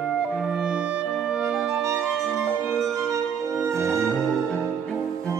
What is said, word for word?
(no speech)